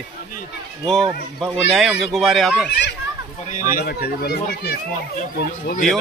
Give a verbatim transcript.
वो वो ले आए होंगे गुब्बारे आप? गुब्बारे